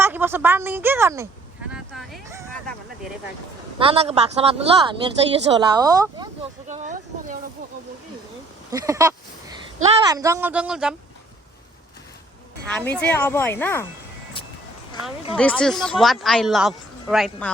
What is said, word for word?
बाँकी वर्ष बाँड्ने के गर्ने नानाको भाग समात्नु ल मेरो चाहिँ यो झोला हो ल अब हामी जङ्गल जङ्गल जाऊँ हामी चाहिँ अब होइन this is what I love right now